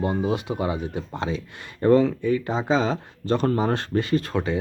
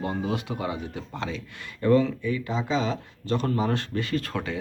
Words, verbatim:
বন্দোবস্ত করা যেতে পারে এবং এই টাকা যখন মানুষ বেশি ছোটে